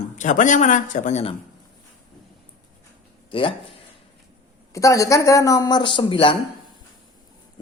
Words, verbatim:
Jawabannya mana? Jawabannya enam. Itu ya. Kita lanjutkan ke nomor sembilan.